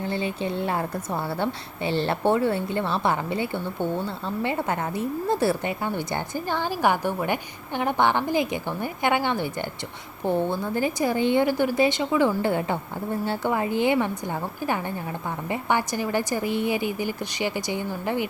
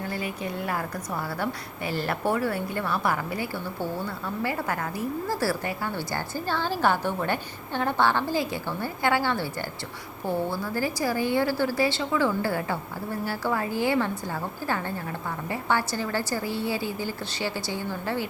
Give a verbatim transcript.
ിലേക്ക് എല്ലാവർക്കും സ്വാഗതം. വല്ലപ്പോഴുമെങ്കിലും ആ പറമ്പിലേക്കൊന്ന് പോകുന്ന അമ്മയുടെ പരാതി ഇന്ന് തീർത്തേക്കാമെന്ന് വിചാരിച്ച് ഞാനും കാത്തും കൂടെ ഞങ്ങളുടെ പറമ്പിലേക്കൊക്കെ ഒന്ന് ഇറങ്ങാമെന്ന് വിചാരിച്ചു. പോകുന്നതിന് ചെറിയൊരു ദുരുദ്ദേശം കൂടെ ഉണ്ട് കേട്ടോ, അത് നിങ്ങൾക്ക് വഴിയേ മനസ്സിലാകും. ഇതാണ് ഞങ്ങളുടെ പറമ്പ്. അപ്പം അച്ഛനിവിടെ ചെറിയ രീതിയിൽ കൃഷിയൊക്കെ ചെയ്യുന്നുണ്ട്. വീട്ടിൽ